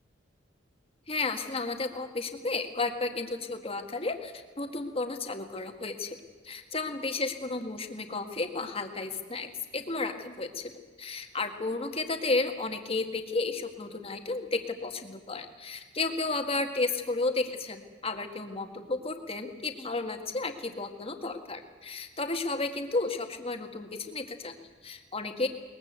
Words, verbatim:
হ্যাঁ, আসলে আমাদের কফি শপে কয়েকবার কিন্তু ছোট আকারে নতুন পণ্য চালু করা হয়েছিল। যেমন বিশেষ কোনো মৌসুমী কফি বা হালকা স্ন্যাক্স এগুলো রাখা হয়েছিল। আর পুরনো ক্রেতাদের অনেকেই দেখে এইসব নতুন আইটেম দেখতে পছন্দ করেন। কেউ কেউ আবার টেস্ট করেও দেখেছেন। আবার কেউ মন্তব্য করতেন কি ভালো লাগছে আর কি বদলানো দরকার। তবে সবাই কিন্তু সবসময় নতুন কিছু নিতে চান না। অনেকেই